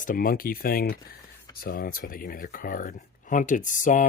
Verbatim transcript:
It's the monkey thing, so that's why they gave me their card. Haunted Saw